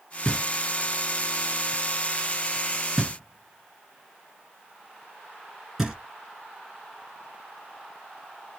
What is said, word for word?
(no speech)